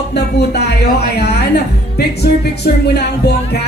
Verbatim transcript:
Na po tayo, ayan. Picture-picture muna ang buong